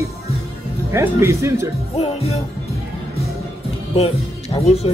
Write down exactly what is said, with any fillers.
Has to be center. Well, yeah. But I will say